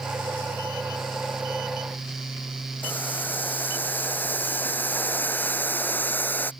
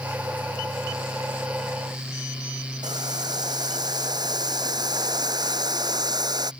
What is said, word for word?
(no speech)